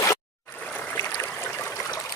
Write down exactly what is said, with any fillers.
(no speech)